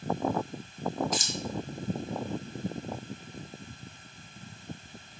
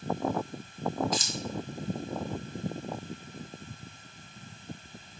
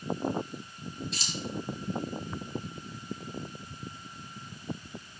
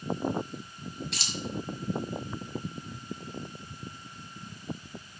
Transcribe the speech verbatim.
(no speech)